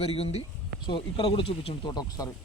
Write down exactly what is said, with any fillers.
పెరిగి ఉంది. సో ఇక్కడ కూడా చూపించండి తోట ఒకసారి.